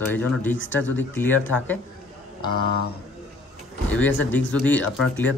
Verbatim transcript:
তো এই জন্য ডিস্কটা যদি ক্লিয়ার থাকে, এবিএস এর ডিস্ক যদি আপনার ক্লিয়ার